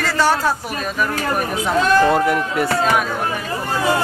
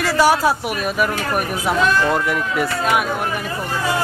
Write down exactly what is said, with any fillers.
Daha tatlı oluyor darul koyduğu zaman. Organik besin. Yani organik oluyor.